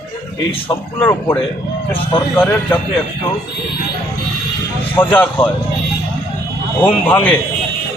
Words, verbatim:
এই সবগুলোর উপরে যে সরকারের যাতে একটু সজাগ হয়, ঘুম ভাঙে,